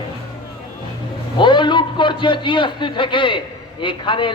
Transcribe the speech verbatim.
ও লুট করছে জিএসটি থেকে, এখানে